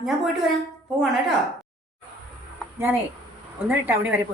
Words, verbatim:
ഞാൻ പോയിട്ട് വരാം, പോവാണ് കേട്ടോ. ഞാനേ ഒന്ന് ടൗണിൽ വരെ